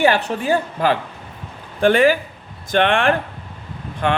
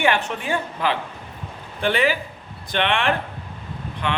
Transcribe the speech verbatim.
একশো দিয়ে ভাগ, তাহলে চার ভাগ